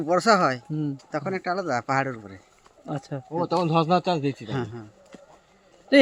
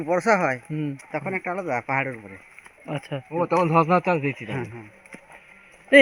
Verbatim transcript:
বর্ষা হয় তখন একটা আলাদা পাহাড়ের উপরে। আচ্ছা, ও তখন ধস নামার চান্স বেশি। হ্যাঁ হ্যাঁ।